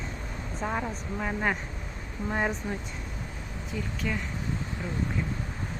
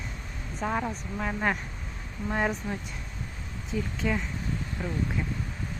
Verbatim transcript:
Зараз в мене мерзнуть тільки руки.